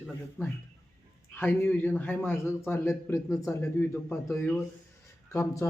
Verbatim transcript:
देत नाहीत. हाय नियोजन, हाय माझं चालल्यात प्रयत्न चालल्यात विविध पातळीवर काम चालू